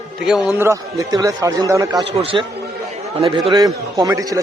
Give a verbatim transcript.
ঠিক আছে বন্ধুরা, দেখতে পেলে সার্জেন দাঁড়ানো কাজ করছে, মানে ভেতরে কমিটি ছিল